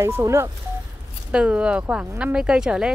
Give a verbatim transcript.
Số lượng từ khoảng năm mươi cây trở lên.